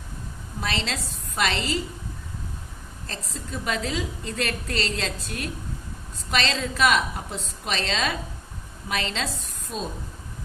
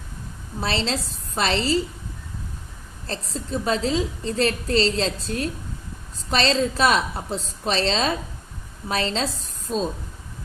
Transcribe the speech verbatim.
Minus five எக்ஸுக்கு பதில் இதை எடுத்து எழுதியாச்சு. ஸ்கொயர் இருக்கா, அப்போ ஸ்கொயர் மைனஸ் ஃபோர்.